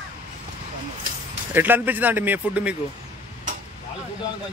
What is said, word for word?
ఎట్లా అనిపించింది అండి మీ ఫుడ్ మీకు?